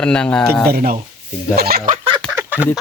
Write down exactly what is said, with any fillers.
ng uh, Tigdaranaw. Tigdaranaw. Hindi